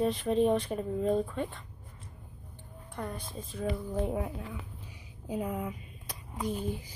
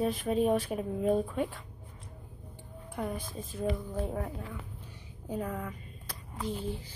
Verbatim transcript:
This video is gonna be really quick because it's really late right now, and uh, the